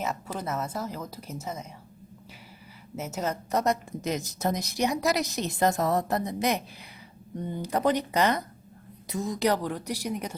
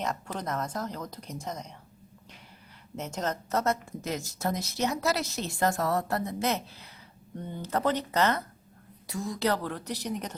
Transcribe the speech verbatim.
앞으로 나와서 이것도 괜찮아요. 네, 제가 떠봤, 이제 저는 실이 한 타래씩 있어서 떴는데, 음, 떠보니까 두 겹으로 뜨시는 게 더